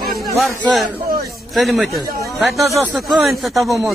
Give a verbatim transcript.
Foarte să limitez. Hai toți o să cuvinte, tău